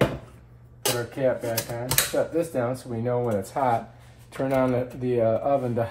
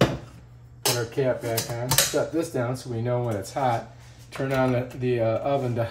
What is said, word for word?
Put our cap back on. Shut this down so we know when it's hot. Turn on the, the uh, oven to